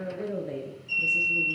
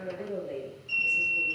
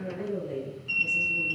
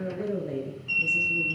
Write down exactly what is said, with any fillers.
Little lady, Missus Louise.